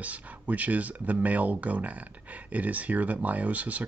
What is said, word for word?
which is the male gonad. It is here that meiosis